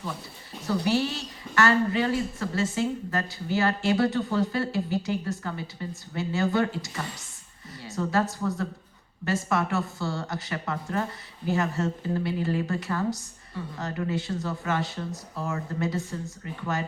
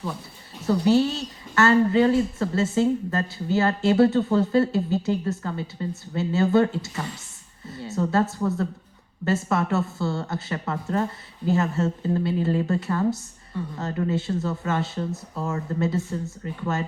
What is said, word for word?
So we, and really it's a blessing that we are able to fulfill if we take these commitments whenever it comes. Yeah. So that was the best part of uh, Akshaya Patra. We have helped in the many labor camps, mm-hmm. uh, donations of rations or the medicines required